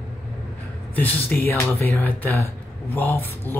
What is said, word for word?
This is the elevator at the Rolf